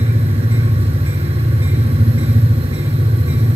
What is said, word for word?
(no speech)